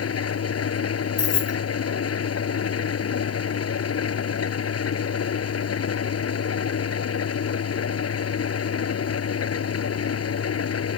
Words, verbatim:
(no speech)